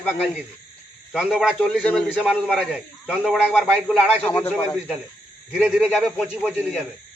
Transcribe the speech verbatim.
চন্দ্রপড়া চল্লিশ M L বিষে মানুষ মারা যায়, চন্দ্রপড়া একবার বাইট গুলো আড়াইশো তিনশো এম এল বিষ ঢালে, ধীরে ধীরে যাবে, পচি পচি নিয়ে যাবে।